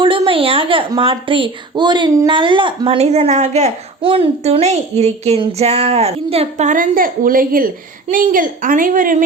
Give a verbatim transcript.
முழுமையாக மாற்றி ஒரு நல்ல மனிதனாக உன் துணை இருக்கின்றார். இந்த பரந்த உலகில் நீங்கள் அனைவருமே